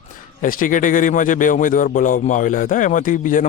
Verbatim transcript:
ST કેટેગરીમાં જે બે ઉમેદવાર બોલાવવામાં આવેલા હતા એમાંથી બીજા